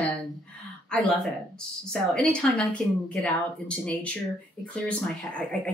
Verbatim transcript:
And I love it. So anytime I can get out into nature, it clears my head. I, I